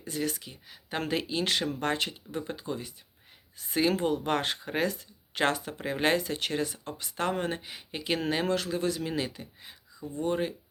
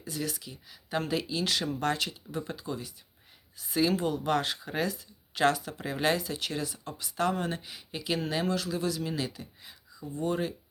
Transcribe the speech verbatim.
зв'язки, там, де іншим бачать випадковість. Символ ваш хрест часто проявляється через обставини, які неможливо змінити. Хворий